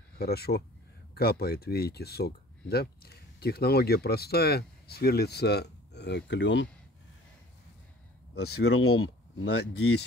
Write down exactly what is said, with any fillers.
хорошо капает, видите, сок, да? Технология простая, сверлится клен сверлом на десять